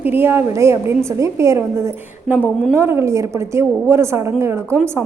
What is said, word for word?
பிரியாவிடை அப்படின்னு சொல்லி பேர் வந்தது. நம்ம முன்னோர்கள் ஏற்படுத்திய ஒவ்வொரு சடங்குகளுக்கும்